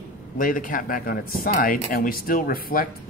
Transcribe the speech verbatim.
lay the cap back on its side and we still reflect